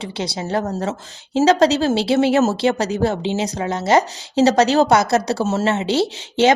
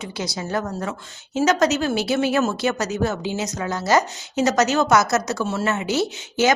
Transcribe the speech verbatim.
நோட்டிஃபிகேஷனில் வந்துடும். இந்த பதிவு மிக மிக முக்கிய பதிவு அப்படின்னே சொல்லலாங்க. இந்த பதிவை பார்க்கறதுக்கு முன்னாடி